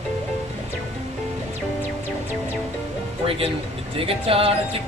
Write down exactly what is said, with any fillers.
Friggin' Digiton,